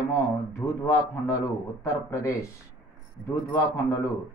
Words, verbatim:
ఏమో దూధ్వా కొండలు, ఉత్తరప్రదేశ్ దూధ్వా కొండలు